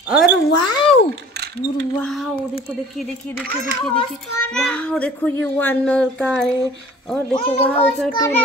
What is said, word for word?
और wow wow देखो देखिए देखिए देखिए देखिए देखिए वाओ देखो ये वानर का है और देखो वाओ